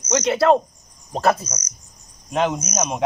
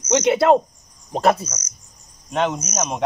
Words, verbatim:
Weke chao. Mokati. Na undina mokati.